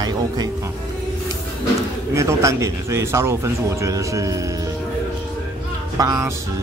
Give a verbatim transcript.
还 OK 啊、嗯，因为都单点的，所以烧肉分数我觉得是八十